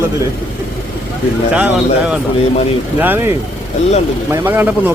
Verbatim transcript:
പിന്നെ ഞാനേ എല്ലാം ഉണ്ട് മൈമ കണ്ടപ്പോ